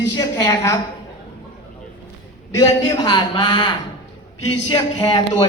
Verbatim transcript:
พี่เชียบแคร์ครับเดือนที่ผ่านมาพี่เชียบแคร์ตัว